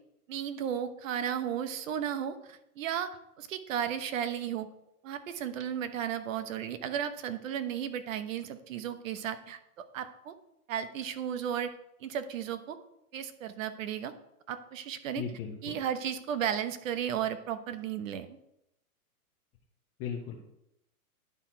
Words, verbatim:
नींद हो, खाना हो, सोना हो या उसकी कार्यशैली हो, वहाँ पे संतुलन बैठाना बहुत ज़रूरी है। अगर आप संतुलन नहीं बिठाएँगे इन सब चीज़ों के साथ, तो आपको हेल्थ इश्यूज़ और इन सब चीज़ों को फेस करना पड़ेगा। तो आप कोशिश करें जी, कि बिल्कुल। हर चीज़ को बैलेंस करें और प्रॉपर नींद लें। बिल्कुल।